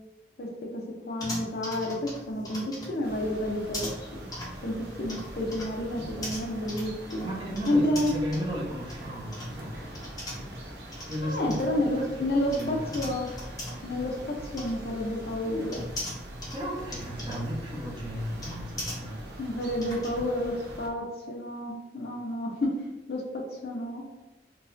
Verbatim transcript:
queste cose qua, nuotare, queste sono tantissime varietà di pesci, queste specie marine secondo me bellissime. Ma che non le conosciamo? Eh, però nello, nello spazio, nello spazio mi farebbe paura. Però è più mi farebbe paura lo spazio, no, no, no, lo spazio no.